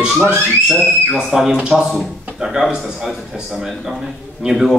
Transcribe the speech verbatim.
przed nastaniem czasu. Da gab es das Alte Testament noch nicht. Nie było